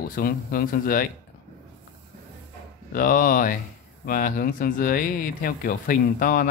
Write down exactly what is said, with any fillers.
xuống hướng xuống dưới. Rồi, và hướng xuống dưới theo kiểu phình to ra.